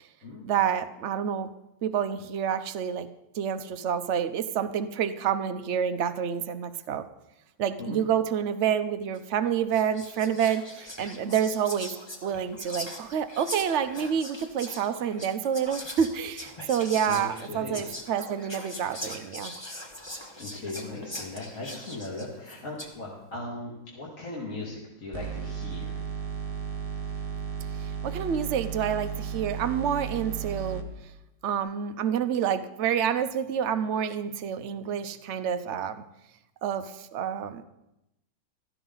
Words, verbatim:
that I don't know, people in here actually like dance to salsa. It's something pretty common here in gatherings in Mexico. Like you go to an event with your family event, friend event, and there's always willing to like, okay, okay, like maybe we could play salsa and dance a little. So yeah, salsa is present in every gathering. Yeah. Okay, amazing. I, I didn't know that. Um, well, um, what kind of music do you like to hear? What kind of music do I like to hear? I'm more into, um, I'm gonna be like very honest with you. I'm more into English kind of um, of um,